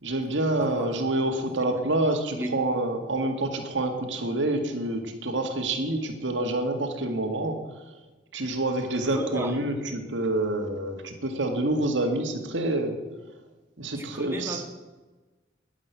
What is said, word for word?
J'aime bien jouer au foot à la place. Tu Oui, prends, euh, en même temps, tu prends un coup de soleil, tu, tu te rafraîchis, tu peux nager à n'importe quel moment. Tu joues avec des d'accord. inconnus, tu peux, tu peux faire de nouveaux amis. C'est très, c'est Tu très, connais la,